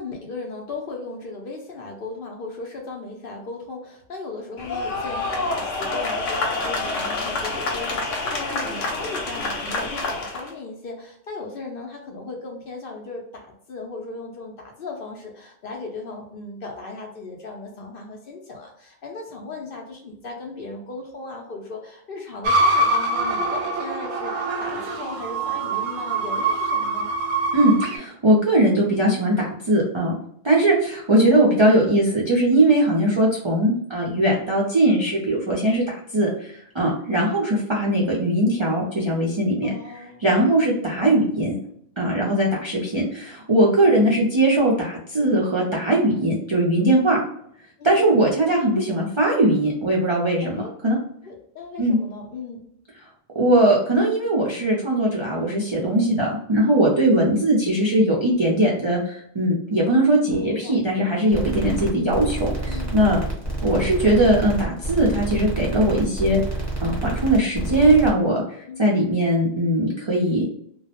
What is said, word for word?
每个人呢都会用这个微信来沟通啊，或者说社交媒体来沟通。那有的时候呢，有些人他习惯方便一些，但有些人呢，他可能会更偏向于就是打字，或者说用这种打字的方式来给对方嗯表达一下自己的这样的想法和心情啊。哎，那想问一下，就是你在跟别人沟通啊，或者说日常的生活当中呢，你更偏爱是打字还是发语音呢？原因是什么呢？嗯，我个人就比较喜欢打字啊，但是我觉得我比较有意思，就是因为好像说从呃远到近是，比如说先是打字啊，然后是发那个语音条，就像微信里面，哦，然后是打语音啊，然后再打视频。我个人呢是接受打字和打语音，就是语音电话，但是我恰恰很不喜欢发语音，我也不知道为什么，可能为那为什嗯。么呢？嗯我可能因为我是创作者啊，我是写东西的，然后我对文字其实是有一点点的，嗯，也不能说洁癖，但是还是有一点点自己的要求。那我是觉得，嗯，打字它其实给了我一些，呃，缓冲的时间，让我在里面，嗯，可以